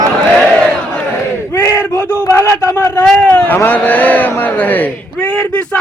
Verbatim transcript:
वीर भोदू भारत अमर रहे, अमर रहे, अमर रहे। वीर